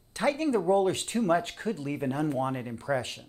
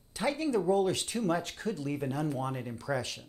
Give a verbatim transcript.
Tightening the rollers too much could leave an unwanted impression.